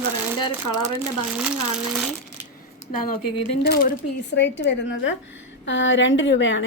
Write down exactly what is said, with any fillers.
പറയാം. അതിൻ്റെ ഒരു കളറിൻ്റെ ഭംഗി കാണണമെങ്കിൽ ഇതാ നോക്കി. ഇതിൻ്റെ ഒരു പീസ് റേറ്റ് വരുന്നത് രണ്ട് രൂപയാണ്.